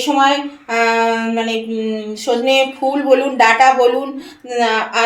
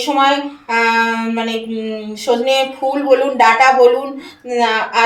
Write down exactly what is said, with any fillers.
সময় মানে সজনে ফুল বলুন, ডাঁটা বলুন,